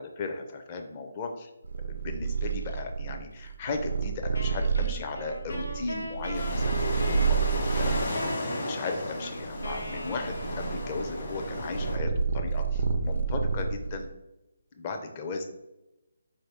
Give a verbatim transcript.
أسافرها، ففاهم الموضوع بالنسبة لي بقى يعني حاجة جديدة، أنا مش عارف أمشي على روتين معين مثلًا في الخروجة الكلام ده، مش عارف أمشي مع من واحد قبل الجواز اللي هو كان عايش حياته بطريقة منطلقة جدًا، بعد الجواز